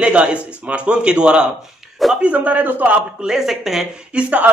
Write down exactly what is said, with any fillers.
मिलेगा इस स्मार्टफोन के द्वारा। काफी शानदार है दोस्तों, आप ले सकते हैं। इसका